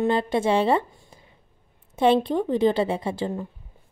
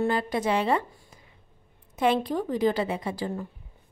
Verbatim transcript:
অন্য একটা জায়গা। থ্যাংক ইউ ভিডিওটা দেখার জন্য।